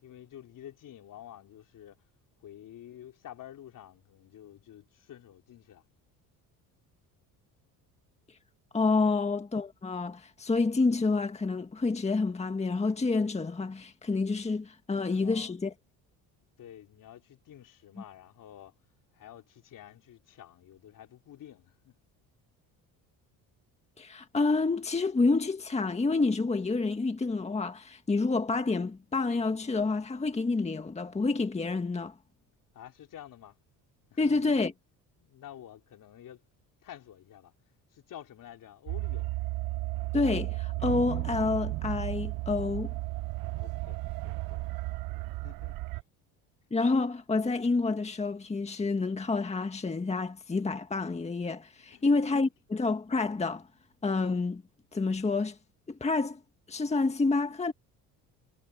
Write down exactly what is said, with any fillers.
因为就离得近，往往就是回下班路上可能就就顺手进去了。哦，懂了。所以进去的话可能会直接很方便，然后志愿者的话肯定就是呃一个时你要间。对你要去定时嘛，然后还要提前去抢，有的还不固定。嗯，其实不用去抢，因为你如果一个人预定的话，你如果八点半要去的话，他会给你留的，不会给别人的。啊，是这样的吗？对对对。那我可能要探索一下吧。是叫什么来着？Olio。对，O L I O。OK，然后我在英国的时候，平时能靠它省下几百磅一个月，因为它有一个叫 Pred 的。嗯，怎么说是？Pred 是算星巴克？